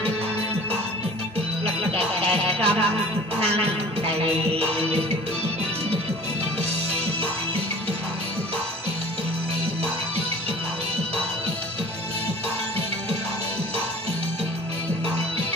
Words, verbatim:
trăm tháng ngày